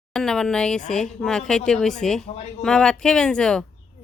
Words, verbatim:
রান্না বান্না হয়ে গেছে, মা খাইতে বসে। মা ভাত খাইবেন?